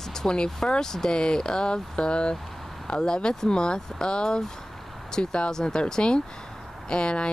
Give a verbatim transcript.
twenty-first day of the eleventh month of two thousand thirteen, and I